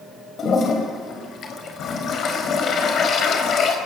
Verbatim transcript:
(no speech)